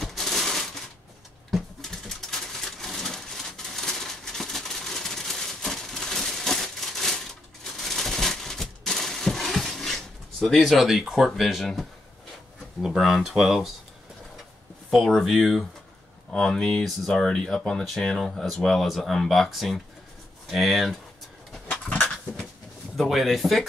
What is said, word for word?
So these are the Court Vision LeBron twelves. Full review on these is already up on the channel, as well as an unboxing and the way they fix